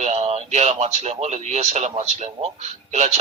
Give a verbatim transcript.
ఇండియాలో మార్చలేము, లేదా యుఎస్ఏలో మార్చలేము. ఇలా